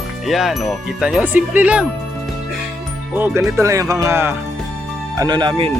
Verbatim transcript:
Ayan, oh, kita nyo, simple lang. Oh, ganito lang yung mga ano namin,